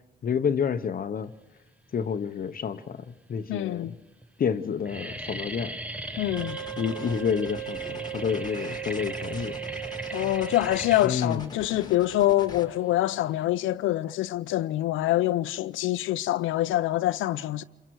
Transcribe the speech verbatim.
你这个问卷写完了，最后就是上传那些电子的扫描件，嗯，一一个一个上传，它都有那种分类条目。哦，就还是要扫，嗯、就是比如说我如果要扫描一些个人资产证明，我还要用手机去扫描一下，然后再上传。